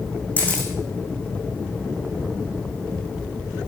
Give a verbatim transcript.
(no speech)